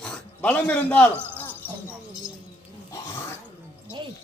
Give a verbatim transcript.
பலம் இருந்தாலும்